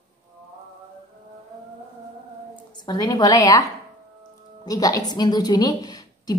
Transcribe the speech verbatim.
Seperti ini boleh ya. tiga X min tujuh ini